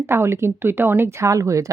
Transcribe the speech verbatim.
তাহলে কিন্তু এটা অনেক ঝাল হয়ে যায়।